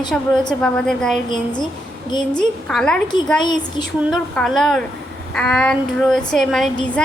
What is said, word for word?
সব রয়েছে বাবাদের গায়ের গেঞ্জি গেঞ্জি কালার কি গাইস, কি সুন্দর কালার, অ্যান্ড রয়েছে মানে ডিজাইন